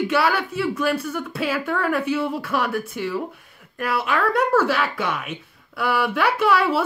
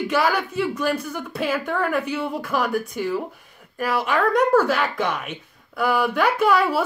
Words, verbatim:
We got a few glimpses of the Panther and a few of Wakanda too. Now, I remember that guy. Uh, that guy was